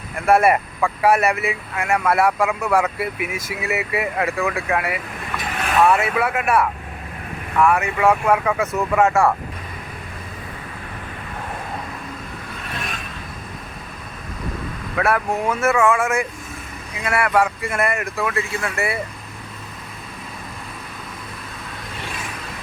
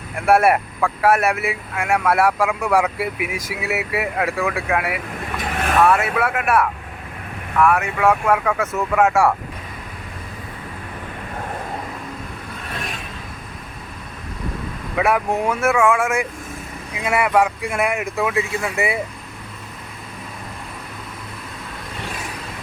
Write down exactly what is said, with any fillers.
എന്താ അല്ലേ, പക്ക ലെവലിങ്. അങ്ങനെ മലാപ്പറമ്പ് വർക്ക് ഫിനിഷിങ്ങിലേക്ക് എടുത്തുകൊണ്ടിരിക്കുകയാണ്. ആറി ബ്ലോക്ക് ഉണ്ടോ, ആറി ബ്ലോക്ക് വർക്കൊക്കെ സൂപ്പറാട്ടോ. ഇവിടെ മൂന്ന് റോളർ ഇങ്ങനെ വർക്ക് ഇങ്ങനെ എടുത്തുകൊണ്ടിരിക്കുന്നുണ്ട്.